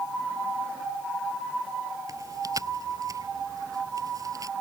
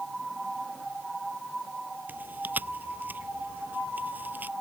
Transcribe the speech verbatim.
(no speech)